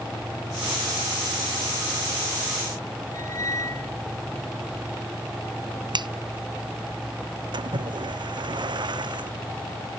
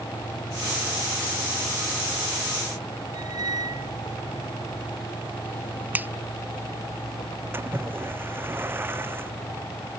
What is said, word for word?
(no speech)